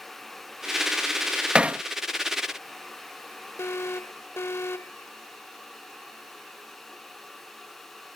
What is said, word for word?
(no speech)